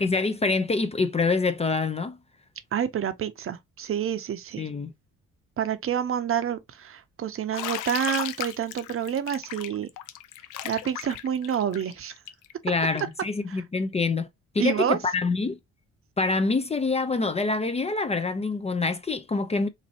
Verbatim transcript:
que sea diferente y, y pruebes de todas, ¿no? Ay, pero a pizza. Sí, sí, sí. Sí. ¿Para qué vamos a andar cocinando tanto y tanto problema si la pizza es muy noble? Claro, sí, sí, sí, te entiendo. ¿Y Fíjate que vos? para mí, para mí sería, bueno, de la bebida, la verdad, ninguna. Es que como que